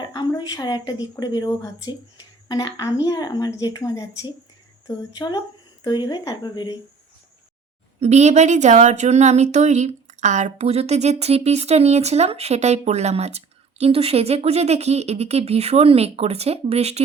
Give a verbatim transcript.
আর আমরা ওই সাড়ে আটটার দিক করে বেরোবো ভাবছি, মানে আমি আর আমার জেঠুমা যাচ্ছি। তো চলো তৈরি হয়ে তারপর বেরোই। বিয়েবাড়ি যাওয়ার জন্য আমি তৈরি, আর পুজোতে যে থ্রি পিসটা নিয়েছিলাম সেটাই পরলাম আজ। কিন্তু সেজে গুজে দেখি এদিকে ভীষণ মেঘ করেছে, বৃষ্টি